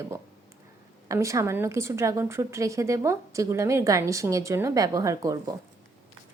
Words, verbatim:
দেব। আমি সামান্য কিছু ড্রাগন ফ্রুট রেখে দেব, যেগুলো আমি গার্নিশিংয়ের জন্য ব্যবহার করব।